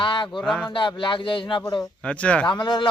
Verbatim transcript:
గుర్రముండా black చేసినప్పుడు